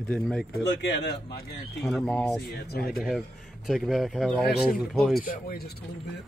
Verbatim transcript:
It didn't make the look that up. I guarantee one hundred miles. We had to have take it back, have all those replaced. That way just a little bit.